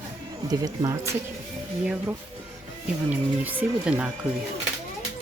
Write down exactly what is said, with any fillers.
дев'ятнадцять євро. І вони мені всі одинакові.